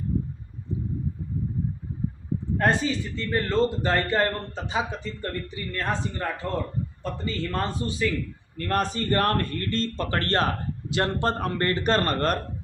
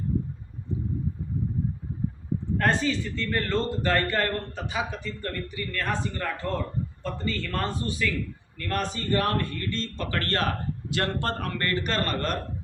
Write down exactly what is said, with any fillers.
ऐसी स्थिति में लोक गायिका एवं तथाकथित कवित्री नेहा सिंह राठौर पत्नी हिमांशु सिंह निवासी ग्राम हीडी पकड़िया जनपद अंबेडकर नगर